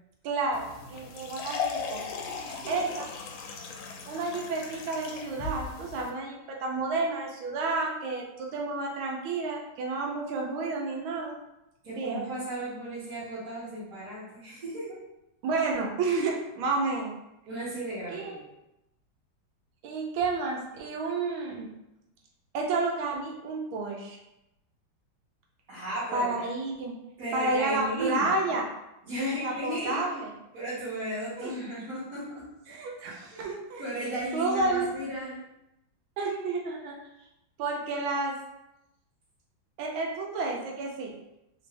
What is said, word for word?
Claro, llegó la esta, una jipeta de ciudad, tú sabes, una jipeta moderna de ciudad, que tú te muevas tranquila, que no haga mucho ruido ni nada. Que bien. Puede pasar el policía acotado sin pararte. Bueno, más o menos. Una así de grande. ¿Y, ¿Y qué más? Y un... Esto es lo que había, un Porsche. Ah, para ir, pero para ir a la playa. Ya, pero tu bebé pero ella porque las... El, el punto es que sí,